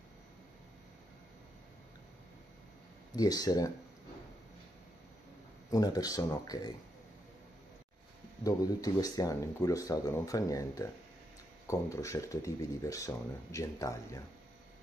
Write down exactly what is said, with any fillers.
di essere una persona ok. Dopo tutti questi anni in cui lo Stato non fa niente contro certi tipi di persone, gentaglia,